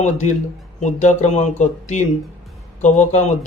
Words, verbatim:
मधील मुद्दा क्रमांक तीन कवकामध्ये